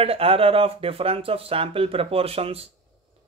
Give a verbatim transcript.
error of difference of sample proportions.